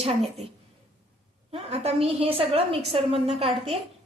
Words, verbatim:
छान येते. आता मी हे सगळं मिक्सरमधनं काढते.